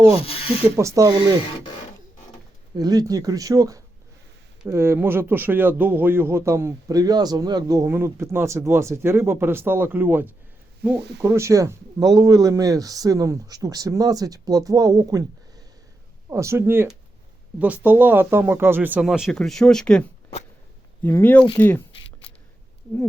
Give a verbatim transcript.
О, тільки поставили літній крючок. Може то, що я довго його там прив'язав, ну як довго, минут п'ятнадцять-двадцять, і риба перестала клювати. Ну, коротше, наловили ми з сином штук сімнадцять, плотва, окунь. А сьогодні до стола, а там, оказується, наші крючочки. І мелкі. Ну,